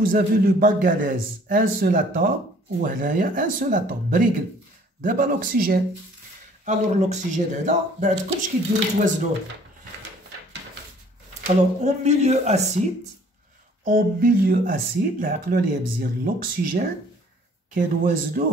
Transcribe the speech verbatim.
Vous avez le bac à gaz, un seul atome, وهنايا un seul atome بريقل. دابا l'oxygène. Alors l'oxygène هذا بعدكمش كيديروا توازنوه. Alors en milieu acide, en milieu acide, نعقلوا عليها مزيان، l'oxygène كنوازنوه